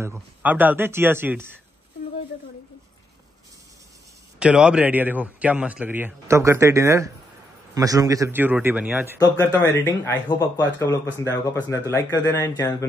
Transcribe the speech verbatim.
देखो अब डालते हैं चिया सीड्स। चलो अब रेडी है, देखो क्या मस्त लग रही है। तो अब करते हैं डिनर। मशरूम की सब्जी और रोटी बनी आज। तो अब करता हूँ एडिटिंग। आई होप आपको आज का व्लॉग पसंद आया होगा। पसंद आया तो लाइक कर देना, चैनल पर